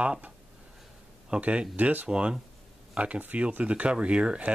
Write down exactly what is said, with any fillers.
top. Okay, this one I can feel through the cover here